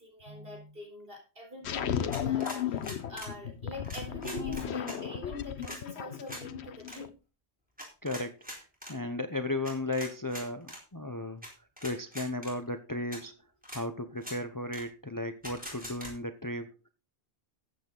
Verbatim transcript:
thing and that thing, uh, everything is uh, uh, like everything is linked. Even the news is also linked to the trip. Correct. And everyone likes uh, uh, to explain about the trips, how to prepare for it, like what to do in the trip.